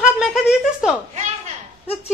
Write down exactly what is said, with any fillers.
হাত মেখে দিয়েছিস তো?